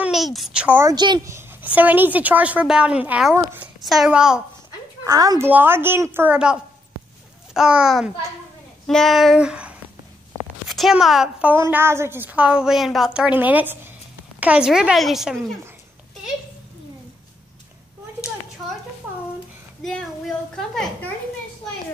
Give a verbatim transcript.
needs charging, so it needs to charge for about an hour. So uh, I'm, I'm vlogging for about um five minutes. No, till my phone dies, which is probably in about thirty minutes, because we're about to do some. We're going to go charge the phone, then we'll come back thirty minutes later.